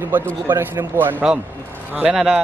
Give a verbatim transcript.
Jumpa tunggu padang Sidempuan. Rom, kalian ada